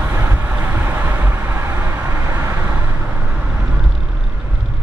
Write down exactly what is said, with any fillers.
(no speech)